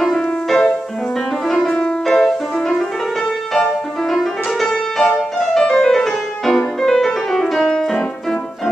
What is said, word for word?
(no speech)